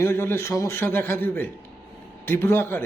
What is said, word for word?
পানীয় জলের সমস্যা দেখা দিবে তীব্র আকারে।